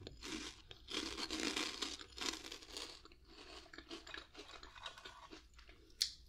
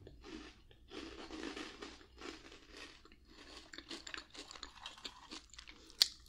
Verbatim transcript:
(no speech)